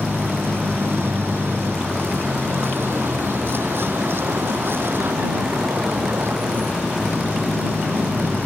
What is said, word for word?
(no speech)